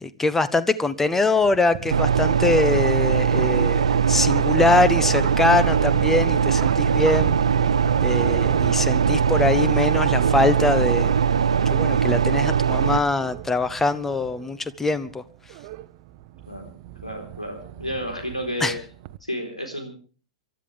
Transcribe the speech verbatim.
eh, que es bastante contenedora, que es bastante eh, singular y cercana también, y te sentís bien, eh, y sentís por ahí menos la falta de que, bueno, que la tenés a tu mamá trabajando mucho tiempo. Claro, claro, claro. Ya me imagino que sí, es un,